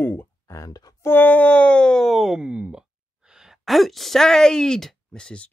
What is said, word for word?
and foam. Outside, Missus